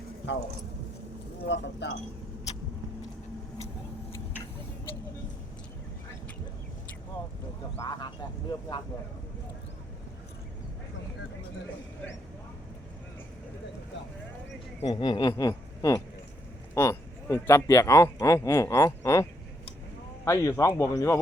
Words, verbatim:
ข้าวหรือว่าข้าวเจ้าก็เดือดกับฝาหักแต่เดือดงัดเลยอืมอืมอืมอืมอืมอืมจับเปียกเอาเอาเอาเอาให้อยู่สองบวกกันอยู่ว่า